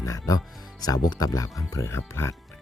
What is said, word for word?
นาดเนาะสาวกตำลาวอำเภอหับพลัด